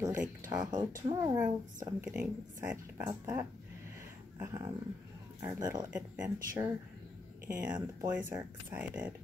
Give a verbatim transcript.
Lake Tahoe tomorrow, so I'm getting excited about that. Um, our little adventure, and the boys are excited.